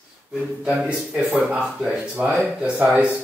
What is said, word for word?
dann ist f von acht gleich zwei. Das heißt,